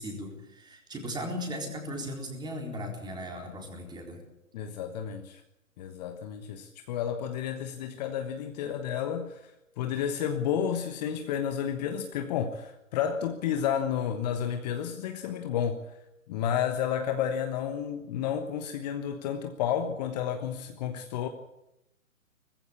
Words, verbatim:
sido. Tipo, se ela não tivesse quatorze anos, ninguém ia lembrar quem era ela na próxima Olimpíada. Exatamente. Exatamente isso. Tipo, ela poderia ter se dedicado a vida inteira dela, poderia ser boa o suficiente para ir nas Olimpíadas, porque, bom, para tu pisar no, nas Olimpíadas, tu tem que ser muito bom. Mas ela acabaria não, não conseguindo tanto palco quanto ela cons- conquistou